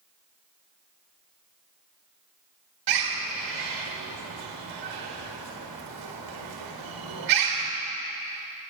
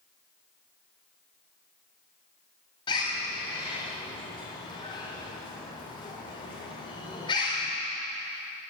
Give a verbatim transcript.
(no speech)